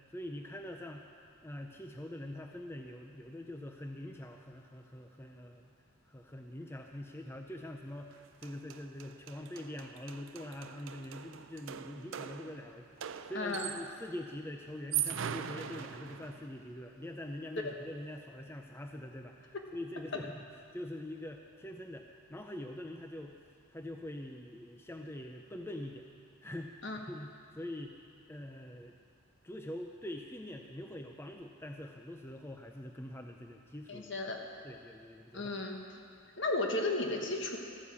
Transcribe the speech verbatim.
所以你看得上，呃，踢球的人他分的有有的就是很灵巧，很很很很呃很很灵巧，很协调，就像什么这个这个这个球王队这样，好像多拉他们这个这这灵巧的不得了。虽然是世界级的球员，你像世界球的队长就不算世界级对吧？你要在人家面前，人家耍得像啥似的，对吧？所以这个是就是一个天生的。然后有的人他就他就会相对笨笨一点，嗯，所以呃，足球对训练肯定会有帮助，但是很多时候还是跟他的这个基础天生的，对对对对。嗯，那我觉得你的基础